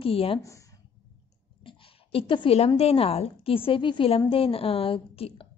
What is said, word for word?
ਕੀ ਹੈ, ਇੱਕ ਫਿਲਮ ਦੇ ਨਾਲ ਕਿਸੇ ਵੀ ਫਿਲਮ ਦੇ